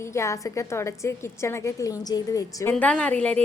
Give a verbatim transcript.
ഈ ഗ്യാസൊക്കെ തുടച്ച് കിച്ചണൊക്കെ ക്ലീൻ ചെയ്ത് വെച്ചു. എന്താണെന്നറിയില്ല,